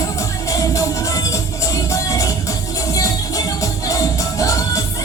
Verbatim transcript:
(no speech)